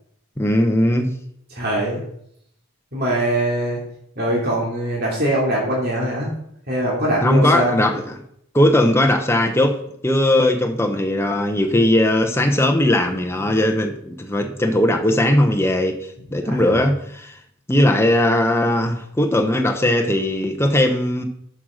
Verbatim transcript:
Ừ, ừ. Không có đạp, cuối tuần có đạp xa chút, chứ trong tuần thì ờ, nhiều khi ờ, sáng sớm đi làm này nọ cho nên phải tranh thủ đạp buổi sáng không thì về để tắm rửa. Với lại ờ, cuối tuần á, đạp xe thì có thêm